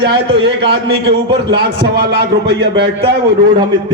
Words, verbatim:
जाए तो एक आदमी के ऊपर लाख सवा लाख रुपया बैठता है। वो रोड हम